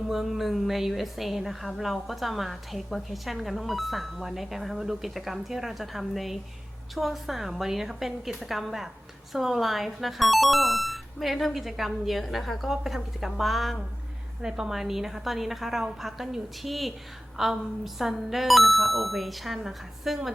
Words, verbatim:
เมืองหนึ่งใน ยู เอส เอ นะคะเราก็จะมา take vacation กันทั้งหมดสามวันด้วยกันนะคะมาดูกิจกรรมที่เราจะทำในช่วงสามวันนี้นะคะเป็นกิจกรรมแบบ slow life นะคะก็ไม่ได้ทำกิจกรรมเยอะนะคะก็ไปทำกิจกรรมบ้างอะไรประมาณนี้นะคะตอนนี้นะคะเราพักกันอยู่ที่ um, Thunder นะคะ Ovation นะคะซึ่งมัน